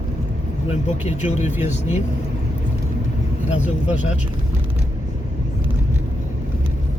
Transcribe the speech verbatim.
Głębokie dziury w jezdni. Radzę uważać.